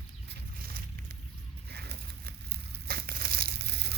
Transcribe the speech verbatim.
(no speech)